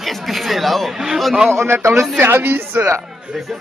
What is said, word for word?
Qu'est-ce que c'est là-haut? Oh, on attend le service là.